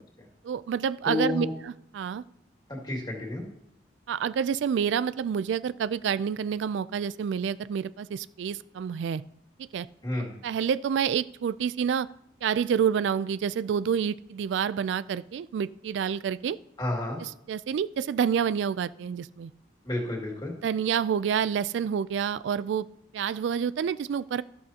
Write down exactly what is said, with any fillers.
तो मतलब तो अगर मेरा हाँ। हाँ, प्लीज़ कंटिन्यू। हाँ, अगर जैसे मेरा मतलब मुझे अगर कभी गार्डनिंग करने का मौका जैसे मिले अगर मेरे पास स्पेस कम है, ठीक है? तो हुँ, पहले तो मैं एक छोटी-सी ना क्यारी ज़रूर बनाऊँगी, जैसे दो दो ईंट की दीवार बना करके, मिट्टी डाल करके, हाँ, जिस हाँ। जैसे नहीं जैसे धनिया-वनिया उगाते हैं जिसमें, बिल्कुल, बिल्कुल। धनिया हो गया, लहसुन हो गया और वो प्याज़-व्याज़ होता है ना जिसमें ऊपर